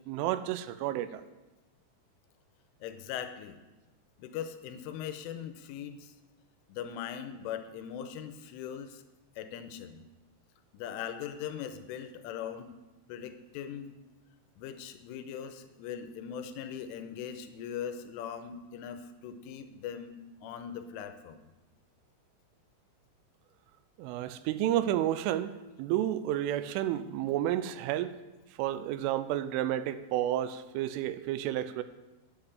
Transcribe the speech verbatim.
not just raw data. Exactly. Because information feeds the mind, but emotion fuels attention. The algorithm is built around predicting which videos will emotionally engage viewers long enough to keep them on the platform. Uh, speaking of emotion, do reaction moments help? For example, dramatic pause, faci- facial expression.